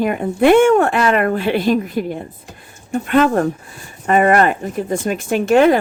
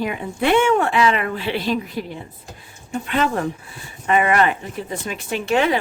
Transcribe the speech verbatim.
here, and then we'll add our wet ingredients. No problem. Alright, look at this mixing good.